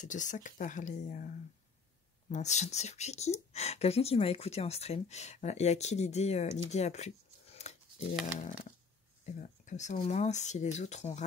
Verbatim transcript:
C'est de ça que parlait... Euh... Mince, je ne sais plus qui. Quelqu'un qui m'a écouté en stream. Voilà, et à qui l'idée euh, l'idée a plu. Et, euh, et voilà. Comme ça, au moins, si les autres ont